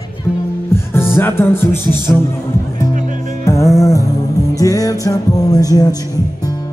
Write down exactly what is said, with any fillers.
Zatańcuj si so mnou, a dievča, poležiačky.